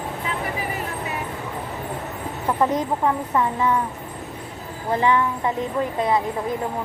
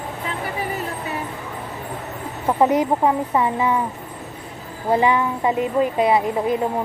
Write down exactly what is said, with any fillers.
Saan ka kami, Yusef? Sa Kalibo kami sana. Walang Kalibo eh, kaya Iloilo mo.